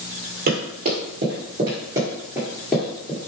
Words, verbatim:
(no speech)